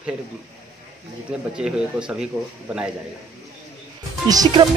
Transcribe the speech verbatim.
फिर जितने बचे हुए को सभी को बनाया जाएगा। इसी क्रम